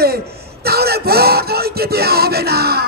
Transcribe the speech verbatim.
তাহলে ভোট হইতে দেওয়া হবে না।